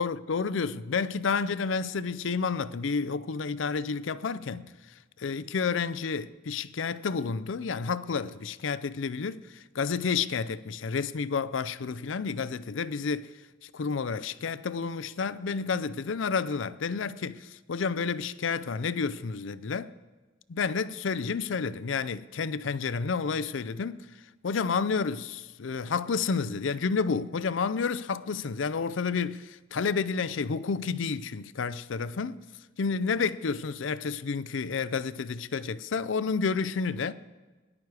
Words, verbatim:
Doğru, doğru diyorsun. Belki daha önce de ben size bir şeyimi anlattım. Bir okulda idarecilik yaparken e, iki öğrenci bir şikayette bulundu. Yani haklıları bir şikayet edilebilir. Gazeteye şikayet etmişler. Resmi ba- başvuru falan değil. Gazetede bizi kurum olarak şikayette bulunmuşlar. Beni gazeteden aradılar. Dediler ki hocam böyle bir şikayet var. Ne diyorsunuz dediler. Ben de söyleyeceğim söyledim. Yani kendi penceremden olayı söyledim. Hocam anlıyoruz, e, haklısınız dedi. Yani cümle bu. Hocam anlıyoruz, haklısınız. Yani ortada bir talep edilen şey hukuki değil çünkü karşı tarafın. Şimdi ne bekliyorsunuz ertesi günkü eğer gazetede çıkacaksa onun görüşünü de